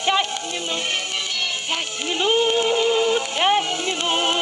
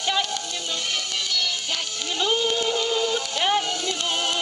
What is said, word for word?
Пять минут, пять минут, пять минут.